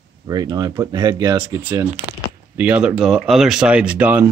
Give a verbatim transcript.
Right now I'm putting the head gaskets in. The other, the other side's done.